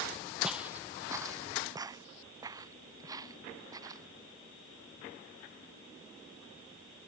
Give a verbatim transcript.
(no speech)